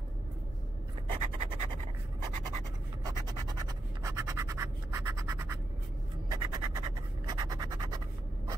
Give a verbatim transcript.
(no speech)